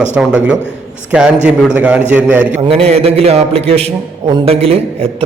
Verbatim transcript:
പ്രശ്നം ഉണ്ടെങ്കിലോ സ്കാൻ ചെയ്യുമ്പോൾ ഇവിടുന്ന് കാണിച്ചു തരുന്നതായിരിക്കും. അങ്ങനെ ഏതെങ്കിലും ആപ്ലിക്കേഷൻ ഉണ്ടെങ്കിൽ എത്ര